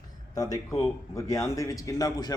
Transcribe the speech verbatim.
ਤਾਂ ਦੇਖੋ ਵਿਗਿਆਨ ਦੇ ਵਿੱਚ ਕਿੰਨਾ ਕੁਛ ਹੈ।